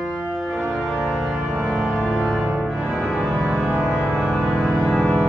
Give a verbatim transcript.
(no speech)